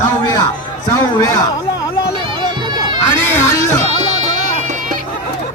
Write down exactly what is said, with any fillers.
जाऊया जाऊया आणि हल्ल